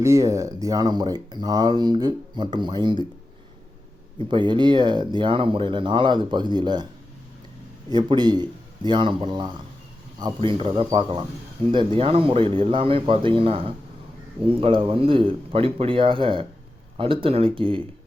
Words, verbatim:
எளிய தியான முறை நான்கு மற்றும் ஐந்து. இப்போ எளிய தியான முறையில் நாலாவது பகுதியில் எப்படி தியானம் பண்ணலாம் அப்படின்றத பார்க்கலாம். இந்த தியான முறையில் எல்லாமே பார்த்திங்கன்னா உங்களை வந்து படிப்படியாக அடுத்த நிலைக்கு